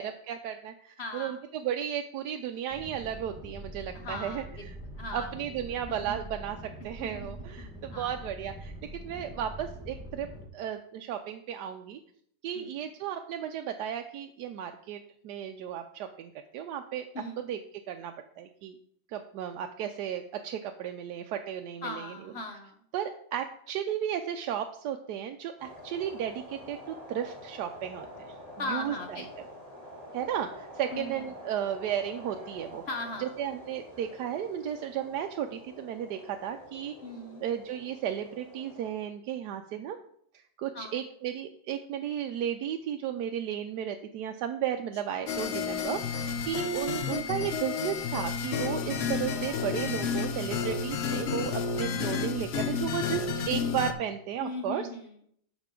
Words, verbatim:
अब क्या करना है? मतलब हाँ। उनकी तो बड़ी एक पूरी दुनिया ही अलग होती है मुझे लगता है। हाँ, बिल्कुल। हाँ, अपनी दुनिया बिल्कुल। बला बना सकते हैं वो, तो बहुत हाँ। बढ़िया। लेकिन मैं वापस एक थ्रिफ्ट अ, शॉपिंग पे आऊँगी कि हुँ, ये जो आपने मुझे बताया कि ये मार्केट में जो आप शॉपिंग करते हो, वहाँ पे हुँ। आपको देख के करना पड़ता है कि कब अ, आप कैसे अच्छे कपड़े मिले, फटे नहीं मिले, ये नहीं हाँ, मिले। हाँ। पर एक्चुअली भी ऐसे शॉप्स होते हैं जो actually dedicated to thrift shopping होते हैं, हाँ, हाँ, यूज्ड बिल्कुल। आइटम, है ना? हुँ, सेकंड हैंड हुँ। अ, वेयरिंग होती है वो। हाँ, हाँ। जैसे हमने देखा है, मुझे स जब मैं छोटी थी तो मैंने देखा था कि हुँ। अ, जो ये सेलिब्रिटीज़ हैं, इनके यहाँ से ना कुछ हाँ। एक मेरी एक मेरी लेडी थी जो मेरे लेन में रहती थी या समवेयर, मतलब आई डोंट रिमेम्बर, कि उन उनका ये बिजनेस था कि वो इस तरह से बड़े लोगों, सेलिब्रिटीज से वो अपने क्लोथिंग लेकर आते, जो वो जस्ट एक बार पहनते हैं of hmm, hmm, course, hmm.